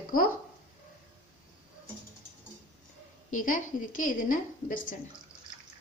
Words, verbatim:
ಈಗ ಇದಕ್ಕೆ ಇದನ್ನ ಬೆರೆಸೋಣ.